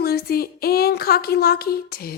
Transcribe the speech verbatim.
Lucy and Cocky Locky too.